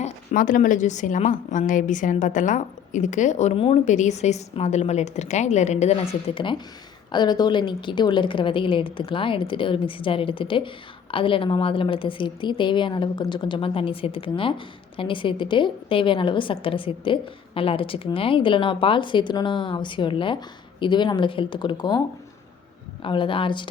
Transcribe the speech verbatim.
மாதுளம்பழ juice செய்யலாமா? வாங்க எப்படி செய்யணும்னு பார்த்தலாம். இதுக்கு ஒரு மூணு பெரிய சைஸ் மாதுளம்பழம் எடுத்திருக்கேன். இதில் ரெண்டு தான் நான் சேர்த்துக்கிறேன். அதோட தோலை நீக்கிட்டு உள்ளே இருக்கிற விதைகளை எடுத்துக்கலாம். எடுத்துகிட்டு ஒரு மிக்ஸி ஜார் எடுத்துகிட்டு அதில் நம்ம மாதுளம்பழத்தை சேர்த்து தேவையான அளவு கொஞ்சம் கொஞ்சமாக தண்ணி சேர்த்துக்குங்க. தண்ணி சேர்த்துட்டு தேவையான அளவு சர்க்கரை சேர்த்து நல்லா அரைச்சிக்குங்க. இதில் நம்ம பால் சேர்த்துணுன்னு அவசியம் இல்லை, இதுவே நம்மளுக்கு ஹெல்த்து கொடுக்கும். அவ்வளோதான். அரைச்சிட்டு